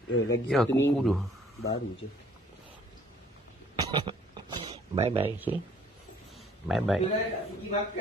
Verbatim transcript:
Eh, lagi ya, satu minggu tu. Baru je. Bye bye, okay? Bye bye.